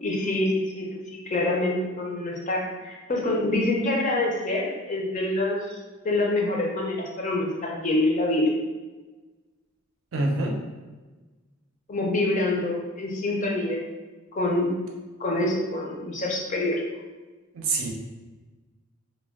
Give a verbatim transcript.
Y sí, sí, sí, sí, claramente cuando uno está, pues con, dicen que agradecer es de los, de las mejores maneras para uno estar bien en la vida, Ujú. como vibrando en sintonía con, con eso, con un ser superior. Sí,